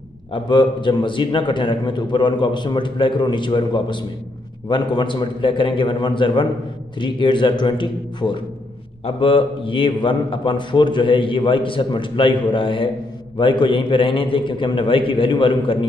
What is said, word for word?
अब जब मजीद ना कटें रकमें तो ऊपर वालों को आपस में मल्टीप्लाई करो, नीचे वालों को आपस में। वन को वन से मल्टीप्लाई करेंगे, वन वन ज़र वन, थ्री एट ज़र ट्वेंटी फोर। अब ये वन अपॉन फोर जो है ये वाई के साथ मल्टीप्लाई हो रहा है। वाई को यहीं पे रहने दें क्योंकि हमने वाई की वैल्यू मालूम करनी